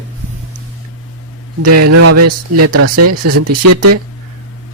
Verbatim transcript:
De nueva vez, letra C, sesenta y siete.